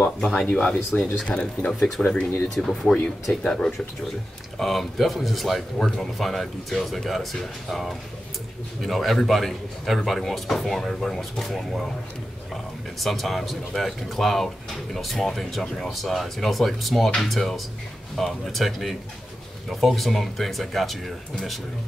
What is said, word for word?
behind you, obviously, and just kind of, you know, fix whatever you needed to before you take that road trip to Georgia? Um, definitely just like working on the finite details that got us here. Um, you know, everybody, everybody wants to perform. Everybody wants to perform well. Um, and sometimes, you know, that can cloud, you know, small things jumping off sides. You know, it's like small details, um, your technique, you know, focusing on the things that got you here initially.